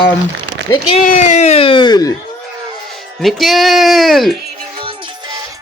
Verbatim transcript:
Um, Nikhil! Nikhil!